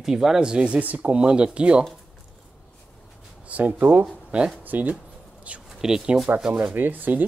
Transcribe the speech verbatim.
repetir várias vezes esse comando aqui, ó. Sentou, né, Cid? Direitinho para a câmera ver, Cid.